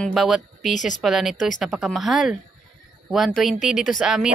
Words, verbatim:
Bawat pieces pala nito is napakamahal. one twenty dito sa amin.